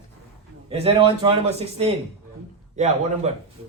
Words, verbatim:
Is anyone trying number sixteen? Yeah, what number?